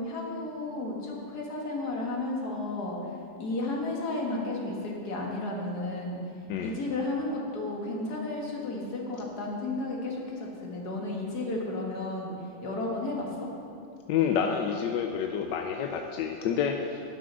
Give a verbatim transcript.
향후 쭉 회사 생활을 하면서 이 한 회사에만 계속 있을 게 아니라면은 음. 이직을 하는 것도 괜찮을 수도 있을 것 같다는 생각이 계속해서 드네. 너는 이직을 그러면 여러 번 해봤어? 음, 나는 이직을 그래도 많이 해봤지. 근데